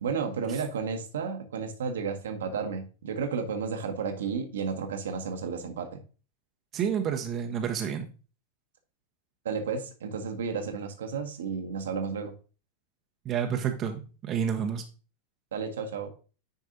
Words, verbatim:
Bueno, pero mira, con esta, con esta llegaste a empatarme. Yo creo que lo podemos dejar por aquí y en otra ocasión hacemos el desempate. Sí, me parece, me parece bien. Dale pues, entonces voy a ir a hacer unas cosas y nos hablamos luego. Ya, perfecto. Ahí nos vemos. Dale, chao, chao.